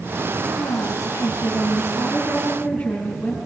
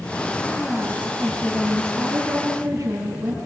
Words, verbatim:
Alright, considering the size of your dream with